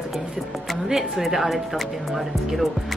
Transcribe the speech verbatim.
時にしてたのでそれで荒れてたっていうのもあるんですけど、